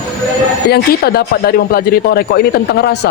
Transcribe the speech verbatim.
Yang kita dapat dari mempelajari Toreko ini tentang rasa.